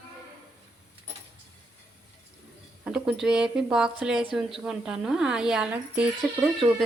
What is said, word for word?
అంటే కొంచెం వేపి బాక్సులు వేసి ఉంచుకుంటాను. అవి అలా తీసి ఇప్పుడు చూపి